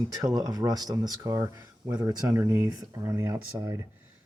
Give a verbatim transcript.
scintilla of rust on this car, whether it's underneath or on the outside.